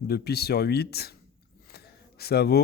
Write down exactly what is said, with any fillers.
deux pi sur huit, ça vaut